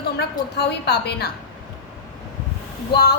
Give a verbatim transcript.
তোমরা কোথাওই পাবে না। ওয়াও